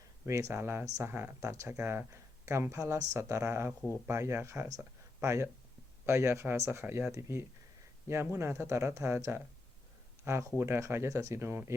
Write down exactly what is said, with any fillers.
เวสาลาสหตัชชกากัมพลัสสัตตราอาคูปายาคาปายปายาคาสขยาติพิยามุนาทัตตรัตถาจะอาคูดาคายสัสสิโนเอ